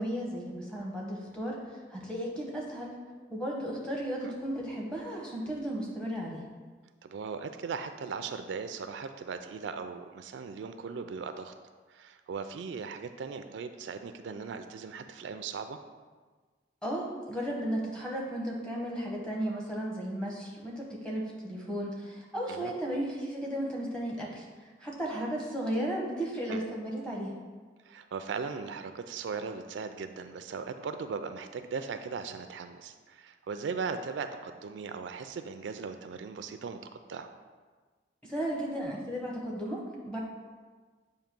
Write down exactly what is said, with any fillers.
قوية زي مثلًا بعد الفطار هتلاقيه أكيد أسهل، وبرضه اختار رياضة تكون بتحبها عشان تفضل مستمر عليها. طب هو أوقات كده حتى العشر دقايق الصراحة بتبقى تقيلة أو مثلًا اليوم كله بيبقى ضغط، هو في حاجات تانية طيب تساعدني كده إن أنا ألتزم حتى في الأيام الصعبة؟ آه، جرّب إنك تتحرك وأنت بتعمل حاجات تانية مثلًا زي المشي وأنت بتتكلم في التليفون، أو اهم. شوية تمارين خفيفة كده وأنت مستني الأكل، حتى الحركات الصغيرة بتفرق لو إمم. استمريت عليها. هو فعلًا الحركات الصغيرة بتساعد جدًا، بس أوقات برضه بابقى محتاج دافع كده عشان أتحمس. هو إزاي بقى أتابع تقدمي أو أحس بإنجاز لو التمارين بسيطة ومتقطعة؟ سهل جدًا إنك تتابع تقدمك